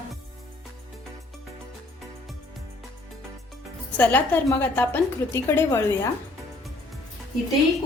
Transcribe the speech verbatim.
चला तर मग आता आपण कृतीकडे वळूया. इथे